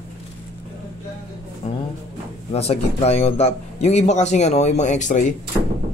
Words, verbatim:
Uh, nasa gitna yung, yung iba kasing ano, yung mga x-ray